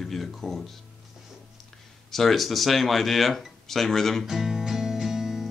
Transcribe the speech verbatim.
give you the chords. So it's the same idea, same rhythm.